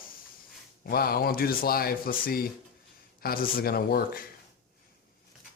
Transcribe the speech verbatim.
Wow, I want to do this live. Let's see how this is going to work.